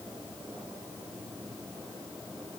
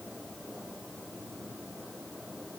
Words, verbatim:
(no speech)